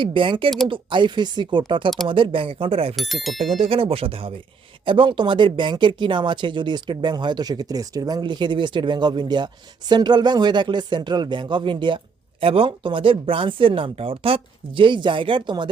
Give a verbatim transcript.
ব্যাংকের কিন্তু আইএফএসসি কোডটা অর্থাৎ তোমাদের ব্যাঙ্ক অ্যাকাউন্টের আইএফএসসি কোডটা কিন্তু এখানে বসাতে হবে এবং তোমাদের ব্যাংকের কি নাম আছে, যদি স্টেট ব্যাংক হয় তো সেক্ষেত্রে স্টেট ব্যাংক লিখে দিবে, state bank of India. Central bank হয়ে থাকলে সেন্ট্রাল ব্যাংক অফ ইন্ডিয়া এবং তোমাদের ব্রাঞ্চের নামটা অর্থাৎ যেই জায়গার তোমাদের